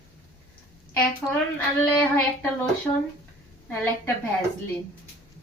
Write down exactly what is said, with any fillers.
এখন আনলে হয় একটা লোশন নাহলে একটা ভ্যাসলিন।